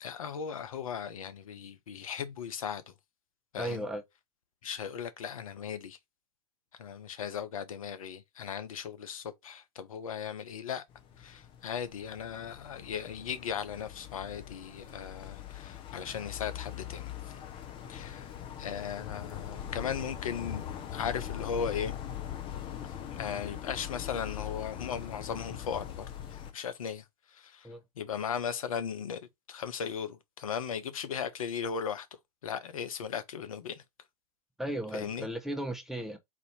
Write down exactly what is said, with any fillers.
لأ هو هو يعني بي بيحبّوا يساعدوا، فاهم؟ أيوه، أيوه. مش هيقول لك لأ أنا مالي، أنا مش عايز أوجع دماغي، أنا عندي شغل الصبح، طب هو هيعمل إيه؟ لأ، عادي أنا ي ييجي على نَفْسه عادي آآ علشان يساعد حد تاني. آآ كمان ممكن عارف اللي هو إيه، ما يبقاش مثلًا هو هم معظمهم فُقَرا برضه، يعني مش أغنيا، إمم. يبقى معاه مثلًا خمسة يورو تمام، ما يجيبش بيها أكل ليه هو لوحده، لأ اقسم الأكل بيني وبينك، أيوه، أيوه. فاهمني؟ فاللي في إيده مش ليه يعني.